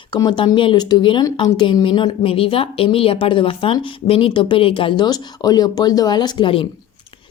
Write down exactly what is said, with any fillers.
como también lo estuvieron, aunque en menor medida, Emilia Pardo Bazán, Benito Pérez Galdós o Leopoldo Alas Clarín.